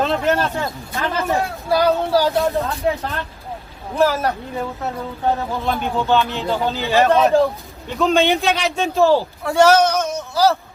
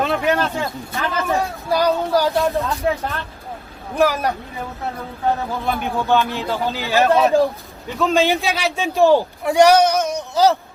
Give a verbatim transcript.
কোনো বেন আছে কাজ আছে না উন্ডা দাও দাও দাও না না এই উতার উতার বললাম বিপদ আমি তখনই এরকম মেইনতে গাইতেন তো ও